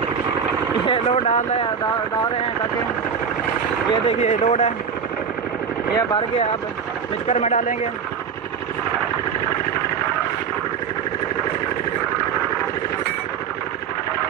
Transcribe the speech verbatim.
ये लोड डाल रहे हैं डाल, डाल रहे हैं ताकि ये देखिए लोड है, ये भर गया। अब मिक्सर में डालेंगे।